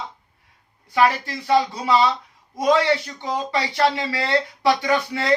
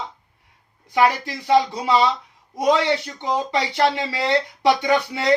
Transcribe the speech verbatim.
साढ़े तीन साल घुमा, वो यीशु को पहचानने में पतरस ने